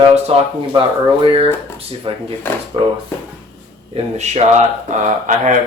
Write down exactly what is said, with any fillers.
I was talking about earlier. Let's see if I can get these both in the shot. Uh, I have